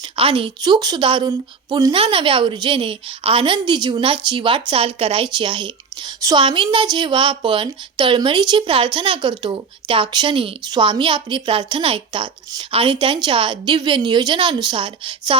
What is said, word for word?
आणि चूक सुधारून पुन्हा नव्या ऊर्जेने आनंदी जीवनाची वाटचाल करायची आहे. स्वामींना जेव्हा आपण तळमळीची प्रार्थना करतो त्या क्षणी स्वामी आपली प्रार्थना ऐकतात आणि त्यांच्या दिव्य नियोजनानुसार